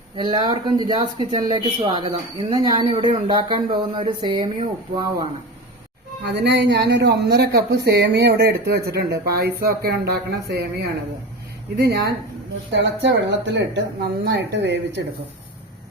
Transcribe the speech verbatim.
എല്ലാവർക്കും ജിജാസ് കിച്ചണിലേക്ക് സ്വാഗതം. ഇന്ന് ഞാൻ ഇവിടെ ഉണ്ടാക്കാൻ പോകുന്ന ഒരു സേമിയ ഉപ്പുമാവാണ്. അതിനായി ഞാനൊരു ഒന്നര കപ്പ് സേമിയ ഇവിടെ എടുത്തു വെച്ചിട്ടുണ്ട്. പായസമൊക്കെ ഉണ്ടാക്കുന്ന സേമിയാണിത്. ഇത് ഞാൻ തിളച്ച വെള്ളത്തിലിട്ട് നന്നായിട്ട് വേവിച്ചെടുക്കും.